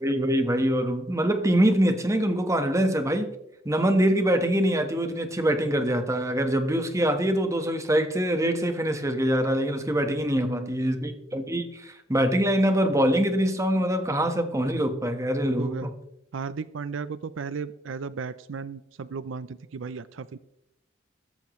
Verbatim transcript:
वही वही भाई। और मतलब टीम ही इतनी अच्छी ना कि उनको कॉन्फिडेंस है भाई। नमन धीर की बैटिंग ही नहीं आती, वो इतनी अच्छी बैटिंग कर जाता है। अगर जब भी उसकी आती है तो वो दो सौ की स्ट्राइक से रेट से ही फिनिश करके जा रहा है, लेकिन उसकी बैटिंग ही नहीं आ पाती है इसकी। अभी बैटिंग लाइनअप और बॉलिंग इतनी स्ट्रांग है, मतलब कहाँ से अब कौन ही रोक पाएगा यार इन लोगों लोग हैं। को। हार्दिक पांड्या को तो पहले एज अ बैट्समैन सब लोग मानते थे कि भाई अच्छा